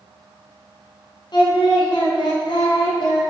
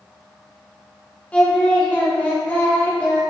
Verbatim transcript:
Every summer garden.